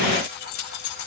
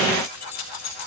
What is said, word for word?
(no speech)